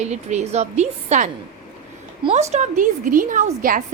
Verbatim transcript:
ultraviolet rays of the sun. Most of these greenhouse gases